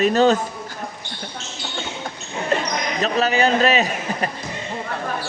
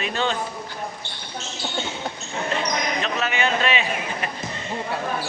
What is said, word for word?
Linus. Joke lang yan, Dre.